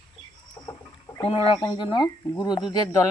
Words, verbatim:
কোনো রকম যেন গুঁড়ো দুধের দলা